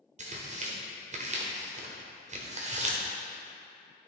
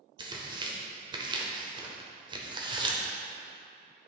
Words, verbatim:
(no speech)